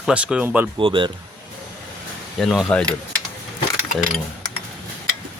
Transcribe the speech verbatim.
Flush ko yung valve cover. Yan mga ka-idol. Ayun.